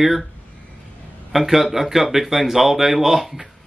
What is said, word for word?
Here, I cut, I cut big things all day long.